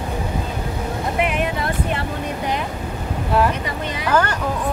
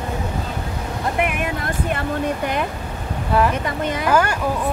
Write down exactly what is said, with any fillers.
Ate, ayan o, si Amonite. Ha? Kita mo yan? Ah, oo.